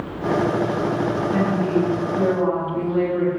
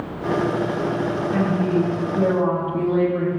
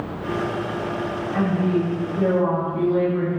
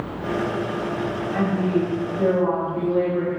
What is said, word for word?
And we will be laboring